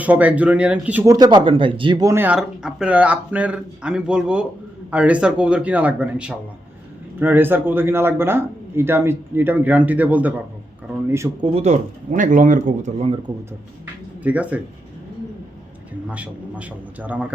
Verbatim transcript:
সব এক জোড়া নিয়ে নেন, কিছু করতে পারবেন ভাই জীবনে। আর আপনারা আপনার আমি বলবো আর রেসার কবুতর কিনা লাগবে না ইনশাল্লাহ, আপনার রেসার কবুতর কিনা লাগবে না, এটা আমি এটা আমি গ্যারান্টি দিয়ে বলতে পারবো, কারণ এইসব কবুতর অনেক লংয়ের কবুতর লংয়ের কবুতর ঠিক আছে। মাশাআল্লাহ মাশাআল্লাহ, যারা আমার